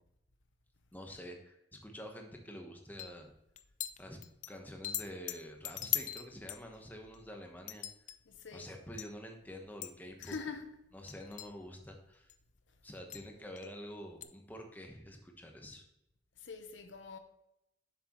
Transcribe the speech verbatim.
No sé, he escuchado gente que le guste a las canciones de Rhapsody, creo que se llama, no sé, unos de Alemania. Sí. No sé, pues yo no le entiendo el K-pop, no sé, no me gusta. O sea, tiene que haber algo, un porqué escuchar eso. Sí, sí, como